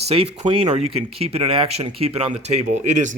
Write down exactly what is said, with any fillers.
safe queen, or you can keep it in action and keep it on the table. It is